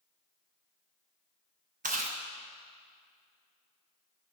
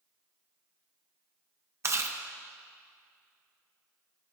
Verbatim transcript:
(no speech)